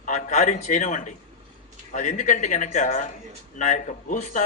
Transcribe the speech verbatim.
ఆ కార్యం చేయనివ్వండి. అది ఎందుకంటే కనుక నా యొక్క భూస్థా